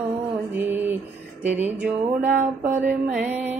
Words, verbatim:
जी, तेरी जोड़ा पर मैं